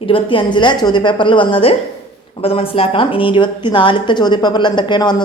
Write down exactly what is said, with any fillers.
ഇരുപത്തി അഞ്ചിലെ ചോദ്യപേപ്പറിൽ വന്നത്. അപ്പോൾ അത് മനസ്സിലാക്കണം. ഇനി ഇരുപത്തി നാലത്തെ ചോദ്യപേപ്പറിൽ എന്തൊക്കെയാണ് വന്നത്